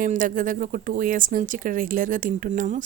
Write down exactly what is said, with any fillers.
మేము దగ్గర దగ్గర ఒక టూ ఇయర్స్ నుంచి ఇక్కడ రెగ్యులర్గా తింటున్నాము.